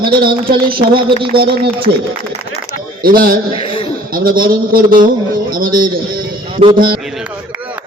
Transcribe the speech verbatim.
আমাদের অঞ্চলের সভাপতি বরণ হচ্ছে। এবার আমরা বরণ করব আমাদের প্রধান